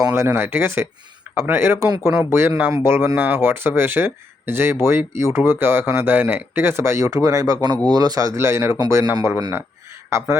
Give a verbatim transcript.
অনলাইনে নাই, ঠিক আছে। আপনারা এরকম কোনো বইয়ের নাম বলবেন না হোয়াটসঅ্যাপে এসে যে বই ইউটিউবে কেউ এখনো দেয় নাই, ঠিক আছে, বা ইউটিউবে নাই বা কোনো গুগলে সার্চ দিলে এরকম বইয়ের নাম বলবেন না। আপনারা